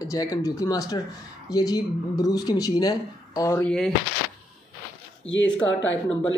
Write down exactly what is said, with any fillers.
Jack and जोकी master. ये जी Bruce की मशीन है और ये ये इसका टाइप नंबर